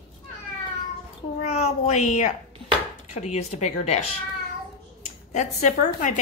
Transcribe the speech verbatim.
Probably could have used a bigger dish. That's Zipper, my